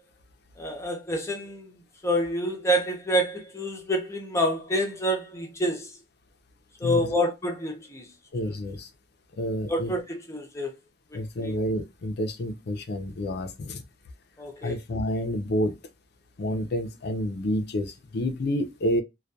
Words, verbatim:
Uh, a question for you that if you had to choose between mountains or beaches, so Yes, what would you choose? yes, Choose? yes. Uh, What it, would you choose if it's a between? very interesting question you asked me. I Okay. find both mountains and beaches deeply